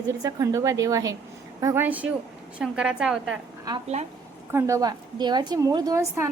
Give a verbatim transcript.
जेजुरीचा खंडोबा देव आहे. भगवान शिव शंकराचा अवतार आपला खंडोबा. देवाची मूळ दोन स्थान